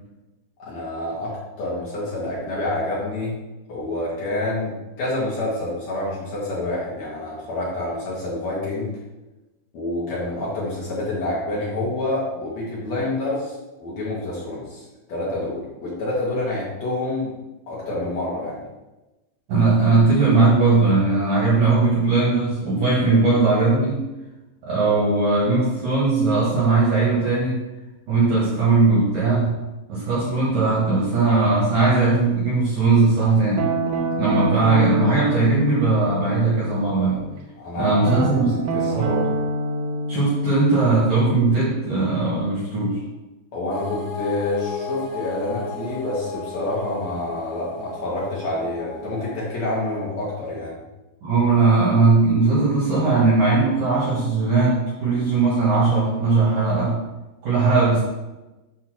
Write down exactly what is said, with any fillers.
انا اكتر مسلسل اجنبي عجبني هو كان كذا مسلسل بصراحة، مش مسلسل واحد. يعني انا اتفرجت على مسلسل فايكنج، وكان من اكتر المسلسلات اللي عجباني هو وبيكي بلايندرز وجيم اوف ذا ثرونز. الثلاثة دول والثلاثة دول انا عدتهم اكتر من مرة يعني. انا انا اتفق معاك برضه، يعني انا عجبني قوي بيكي بلايندرز، وفايكنج برضه عجبني. وجيم اوف ثرونز اصلا عايز اعيده تاني، وينتر از كامينج وبتاع. بس خلاص وينتر عدى، بس انا بس انا عايز اعيد جيم اوف ثرونز الصراحه تاني. لما بقى لما حاجه بتعجبني ب- بعيدها كذا مره يعني. انا آه، مسلسل نفس القصة برضه. شفت انت ذا ووكينج ديد ولا مشفتوش؟ هو انا كنت شفت اعلانات ليه، بس بصراحة ما لا ما اتفرجتش عليه. يعني انت ممكن تحكي لي عنه اكتر يعني. هو انا انا المسلسل ده الصراحه يعني، مع انه بتاع عشر سيزونات، كل سيزون مثلا عشرة اتناشر حلقه، كل حلقه